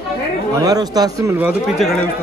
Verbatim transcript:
हमारे उस्ताद से मिलवा दो, पीछे खड़े उस्ताद।